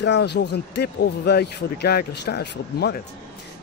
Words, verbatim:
Trouwens nog een tip of een weetje voor de kijker, sta eens voor op de markt.